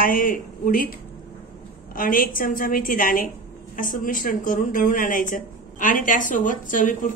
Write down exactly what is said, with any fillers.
आहे उडीद आणि एक चमचा मेथी दाणे असं मिश्रण करून दळून आणायचं आणि त्यासोबत चवीपुरतं